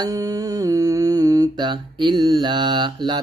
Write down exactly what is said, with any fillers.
anta illa la